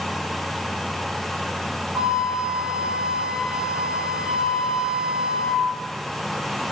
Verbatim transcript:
(no speech)